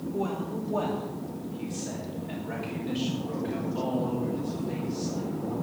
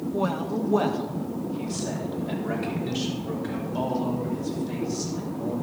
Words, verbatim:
Well, well, he said, and recognition broke out all over his face like